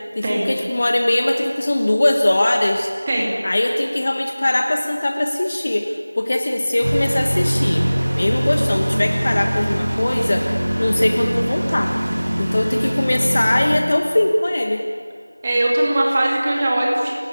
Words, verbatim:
Tem, tem filme que é tipo uma hora e meia, mas tem filme que são duas horas. Tem. Aí eu tenho que realmente parar pra sentar pra assistir. Porque assim, se eu começar a assistir, mesmo gostando, tiver que parar por alguma coisa, não sei quando vou voltar. Então eu tenho que começar e ir até o fim com ele. É, eu tô numa fase que eu já olho o filme